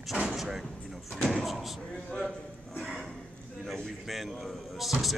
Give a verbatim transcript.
to attract, you know, free agents. So, um, you know, we've been a, a success.